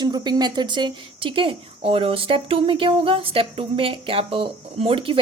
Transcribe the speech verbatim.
Grouping method से, ठीक है। और स्टेप टू में क्या होगा, स्टेप टू में क्या आप मोड की